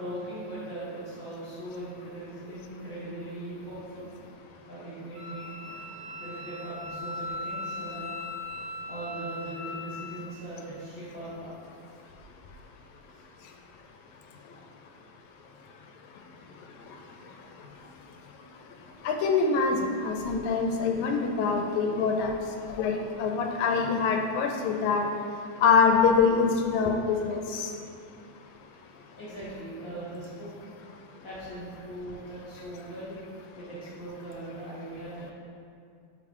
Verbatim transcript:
working with that, it's also incredibly important. Uh, it made me reflect on so many things, uh, all the, the decisions uh, that shape our path. I can imagine. Uh, sometimes I wonder about the what ifs, like uh, what I had pursued that art degree instead of business. Exactly. Uh, this book taps into that so well. It explored uh, the idea that